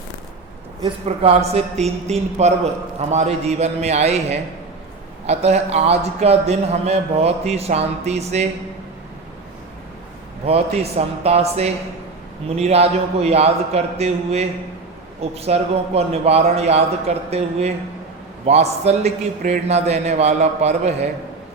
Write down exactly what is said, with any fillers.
इस प्रकार से तीन तीन पर्व हमारे जीवन में आए हैं। अतः आज का दिन हमें बहुत ही शांति से, बहुत ही समता से मुनिराजों को याद करते हुए, उपसर्गों को निवारण याद करते हुए वात्सल्य की प्रेरणा देने वाला पर्व है।